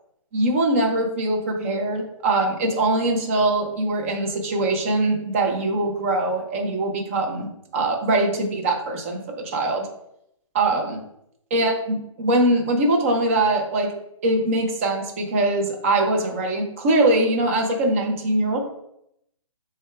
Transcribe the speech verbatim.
You will never feel prepared. Um, it's only until you are in the situation that you will grow and you will become uh, ready to be that person for the child. Um, and when when people told me that, like, it makes sense because I wasn't ready. Clearly, you know, as like a nineteen year old,